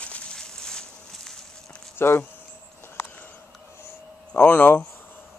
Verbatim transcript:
So, I don't know.